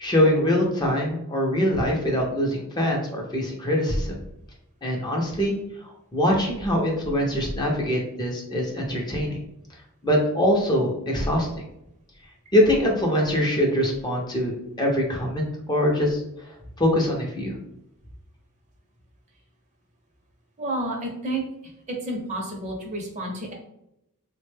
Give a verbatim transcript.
showing real time or real life without losing fans or facing criticism. And honestly, watching how influencers navigate this is entertaining, but also exhausting. Do you think influencers should respond to every comment or just focus on a few? Well, I think it's impossible to respond to